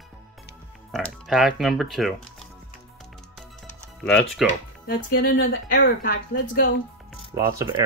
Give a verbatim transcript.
Alright, pack number two. Let's go. Let's get another error pack. Let's go. Lots of error.